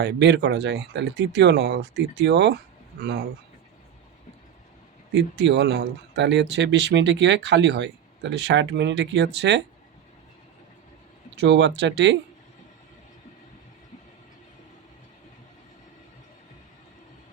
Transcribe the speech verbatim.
বের করা যায়। তাহলে তৃতীয় নল, তৃতীয় নল, তৃতীয় নল তাহলে হচ্ছে বিশ মিনিটে কী হয়, খালি হয়। তাহলে ষাট মিনিটে কি হচ্ছে, চৌবাচ্চাটি